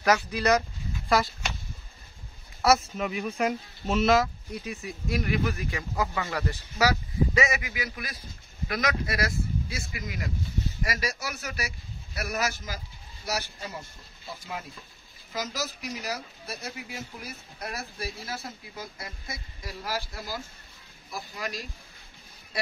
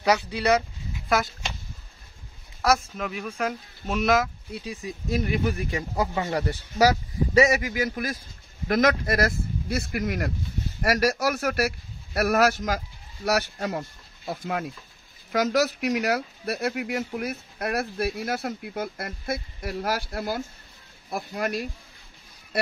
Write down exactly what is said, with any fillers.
drugs dealer such as Nabi Hussain, Munna, et cetera in refugee camp of Bangladesh. But the A P B N police do not arrest this criminal, and they also take a large, large amount of money. From those criminals, the A P B N police arrest the innocent people and take a large amount of money